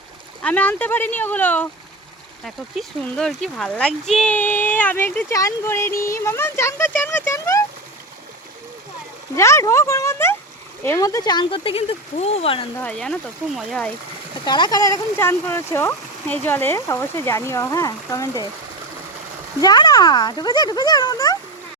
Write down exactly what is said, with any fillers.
আমি আনতে পারিনি ওগুলো। দেখো কি সুন্দর, কি ভাল লাগছে। আমি একটু চান করে নি। মামা চান কর চান কর চান কর, যা ঢোক ওর মধ্যে। এর মধ্যে চান করতে কিন্তু খুব আনন্দ হয় জানো তো, খুব মজা হয়। কারা কারা এরকম চান করেছো এই জলে অবশ্যই জানিও, হ্যাঁ কমেন্টে। যা না ঢুকে যা ঢুকে যা ওর মধ্যে।